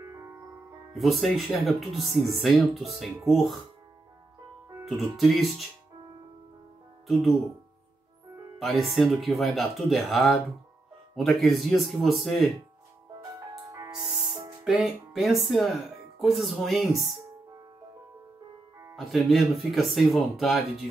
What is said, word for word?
E você enxerga tudo cinzento, sem cor, tudo triste, tudo parecendo que vai dar tudo errado. Um daqueles dias que você pensa coisas ruins, até mesmo fica sem vontade de